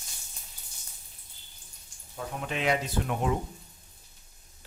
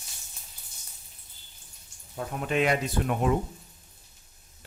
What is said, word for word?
প্ৰথমতে এয়া দিছোঁ নহৰু